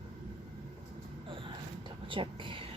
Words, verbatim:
Double check.